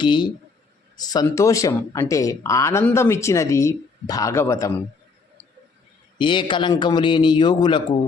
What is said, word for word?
కి సంతోషం అంటే ఆనందం ఇచ్చినది భాగవతం. ఏ కలంకము లేని యోగులకు